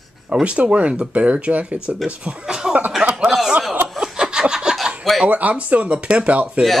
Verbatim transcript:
Are we still wearing the bear jackets at this point? Oh, no, no. Wait. I'm still in the pimp outfit. Yeah.